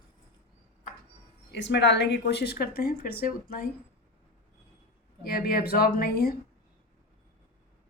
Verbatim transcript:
इसमें डालने की कोशिश करते हैं फिर से उतना ही, ये अभी एब्जॉर्ब नहीं है।